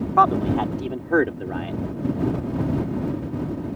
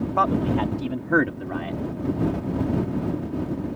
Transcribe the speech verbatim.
probably hadn't even heard of the riot.